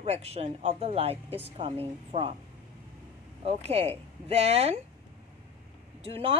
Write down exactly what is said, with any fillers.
direction of the light is coming from. Okay, then do not